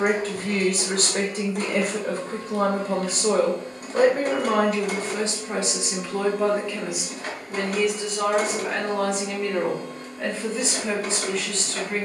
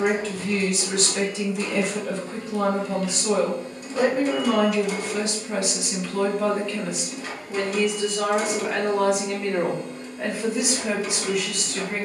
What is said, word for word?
correct views respecting the effort of quicklime upon the soil, let me remind you of the first process employed by the chemist when he is desirous of analysing a mineral, and for this purpose wishes to bring